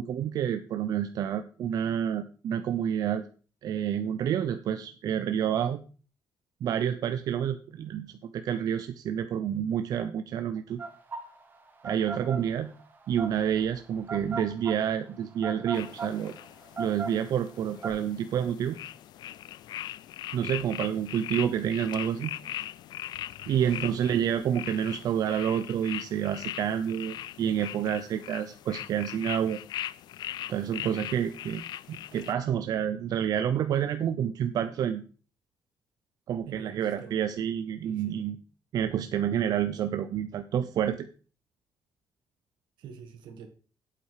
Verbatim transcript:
común que por lo menos está una, una comunidad eh, en un río, después el río abajo, varios, varios kilómetros, el- suponte que el río se extiende por mucha, mucha longitud. Hay otra comunidad y una de ellas como que desvía, desvía el río, o sea, lo, lo desvía por, por, por algún tipo de motivo, no sé, como para algún cultivo que tengan o algo así. Y entonces le llega como que menos caudal al otro y se va secando y en épocas secas pues se quedan sin agua. Entonces son cosas que, que, que pasan, o sea, en realidad el hombre puede tener como que mucho impacto en como que en la geografía así y, y- y en el ecosistema en general, o sea, pero un impacto fuerte. Sí, sí, sí, te entiendo.